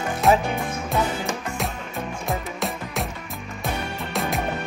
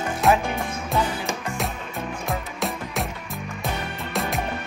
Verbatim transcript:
I think